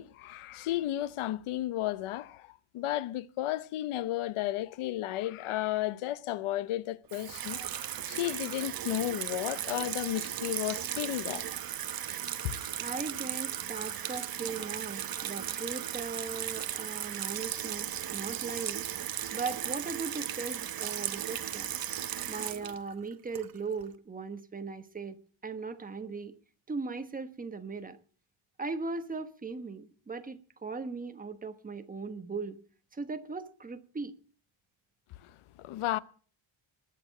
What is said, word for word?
She knew something was up, but because he never directly lied, uh, just avoided the question, she didn't know what or the mystery was still there. I guess that's the key now. The truth uh, uh, management, not lying. But what about the self uh, deception? My uh, meter glowed once when I said, I'm not angry to myself in the mirror. I was uh, fuming, but it called me out of my own bull. So that was creepy. Wow.